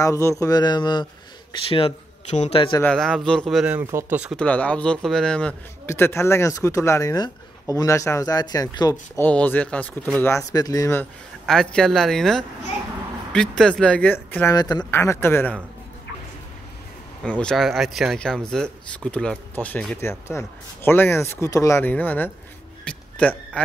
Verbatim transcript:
obzor qilib beraymi, kichkina cho'ntaychalarni obzor qilib beraymi, katta skuterlarni obzor qilib beraymi. Bitta tanlagan skuterlaringni, bu narsalarimiz aytgan ko'p ovoz yiqqan skuterimiz velosipedlimi, aytganlaringni bittasizlarga kilometrni aniq qilib beraman. Mana o'sha aytgan akamizni skuterlar Toshkentga ketyapti. Mana xohlagan skuterlaringni mana bitta